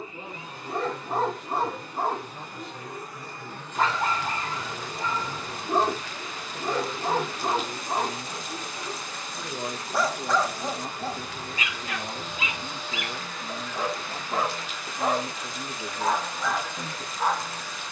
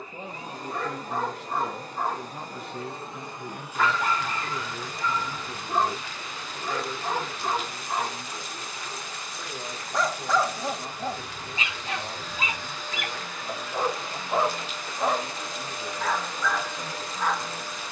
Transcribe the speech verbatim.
Well, how we can use sports to help us save and to interact together in a meaningful way. So some stories and otherwise people are not passionate enough to share and express in a neighborhood uh, context.